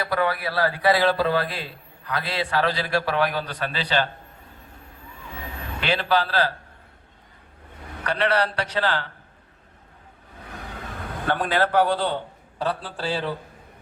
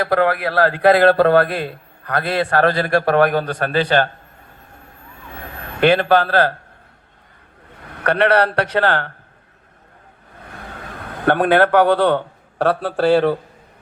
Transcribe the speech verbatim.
ಪರವಾಗಿ ಎಲ್ಲ ಅಧಿಕಾರಿಗಳ ಪರವಾಗಿ ಹಾಗೆಯೇ ಸಾರ್ವಜನಿಕ ಪರವಾಗಿ ಒಂದು ಸಂದೇಶ ಏನಪ್ಪಾ ಅಂದ್ರೆ, ಕನ್ನಡ ಅಂದ ತಕ್ಷಣ ನಮಗೆ ನೆನಪಾಗೋದು ರತ್ನತ್ರಯರು,